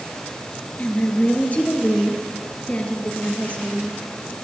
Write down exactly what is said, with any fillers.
And I really do believe that had become history.